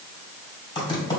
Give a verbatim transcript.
(no speech)